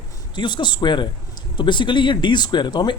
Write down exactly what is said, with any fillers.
तो ये उसका स्क्वायर है, तो बेसिकली ये डी स्क्वायर है, तो हमें